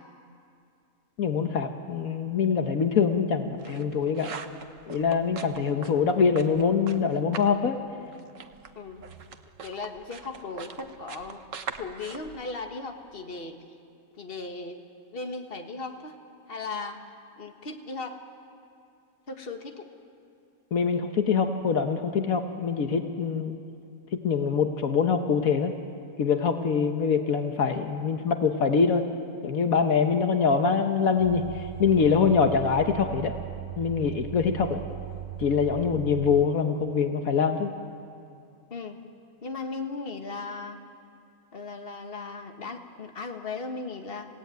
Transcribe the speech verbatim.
Những môn khác mình cảm thấy bình thường, mình chẳng thấy hứng thú gì cả. Đấy là mình cảm thấy hứng thú đặc biệt với một môn đó là môn khoa học ấy. Ừ. Thế là việc học đồ rất có thú vị không? Hay là đi học chỉ để chỉ để vì mình phải đi học thôi? Hay là thích đi học? Thực sự thích ấy. Mình mình không thích đi học, hồi đó mình không thích đi học, mình chỉ thích thích những một số môn học cụ thể thôi. Cái việc học thì cái việc là phải mình bắt buộc phải đi thôi. Giống như ba mẹ mình nó còn nhỏ mà làm gì nhỉ? Mình nghĩ là hồi nhỏ chẳng ai thích học gì đấy. Mình nghĩ ít người thích học đấy. Chỉ là giống như một nhiệm vụ hoặc là một công việc mà phải làm thôi. Ừ. Nhưng mà mình nghĩ là là là là đã ai cũng vậy thôi, mình nghĩ là